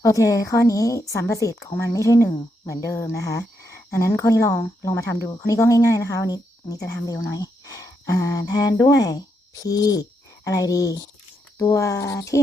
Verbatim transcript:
โอเคข้อนี้สัมประสิทธิ์ของมันไม่ใช่หนึ่งเหมือนเดิมนะคะดังนั้นข้อนี้ลองลองมาทำดูข้อนี้ก็ง่ายๆนะคะวันนี้นี้จะทำเร็วหน่อยอ่าแทนด้วย p อะไรดีตัวที่